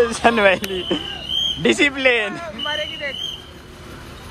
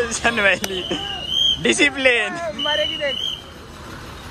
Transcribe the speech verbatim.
valley discipline